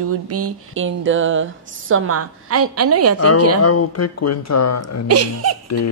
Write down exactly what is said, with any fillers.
It would be in the summer. I, I know you're thinking. I will, I will pick winter and day.